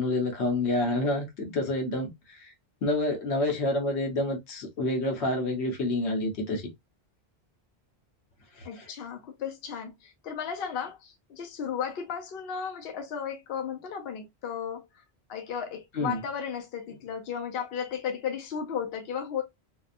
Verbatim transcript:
मुलीला खाऊन घ्या. हां, ते तसं एकदम नव्या नव्या शहरामध्ये एकदमच वेगळं फार वेगळी फिलिंग आली होती तशी. अच्छा, खूपच छान. तर मला सांगा, म्हणजे सुरुवातीपासून अ, म्हणजे असं एक अ, म्हणतो ना आपण एक अ, एक अ, एक हं. वातावरण असतं तिथलं किंवा म्हणजे आपल्याला ते कधी-कधी सूट होतं किंवा होत